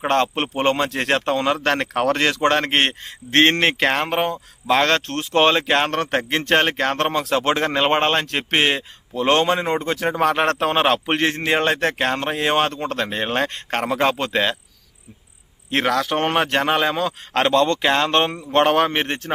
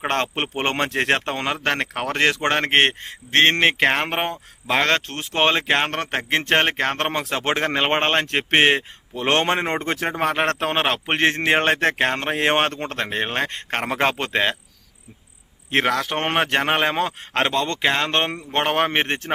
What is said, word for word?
ఇక్కడ అప్పులు పొలమని చేసేస్తూ ఉన్నారు. దాన్ని కవర్ చేసుకోవడానికి దీన్ని కేంద్రం బాగా చూసుకోవాలి, కేంద్రం తగ్గించాలి, కేంద్రం మాకు సపోర్ట్గా నిలబడాలని చెప్పి పొలమని నోటుకొచ్చినట్టు మాట్లాడుతూ ఉన్నారు. అప్పులు చేసింది వీళ్ళైతే కేంద్రం ఏం ఆదుకుంటుందండి వీళ్ళని కర్మ కాకపోతే. ఈ రాష్ట్రంలో ఉన్న జనాలేమో అరే బాబు కేంద్రం గొడవ మీరు తెచ్చిన